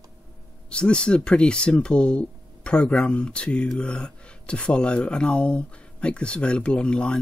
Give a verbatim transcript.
So this is a pretty simple program to uh, to follow, and I'll make this available online